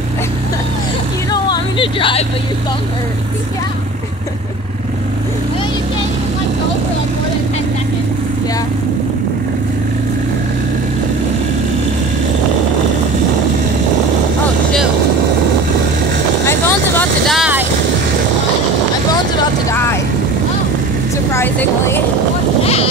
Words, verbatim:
You don't want me to drive, but your thumb hurts. Yeah. And then you can't even like go for like more than ten seconds. Yeah. Oh shoot. My phone's about to die. My phone's about to die. Oh. Surprisingly. What's that?